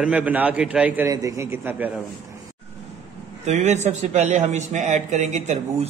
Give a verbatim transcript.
घर में बना के ट्राई करें, देखें कितना प्यारा बनता है। तो व्यूअर्स सबसे पहले हम इसमें ऐड करेंगे तरबूज।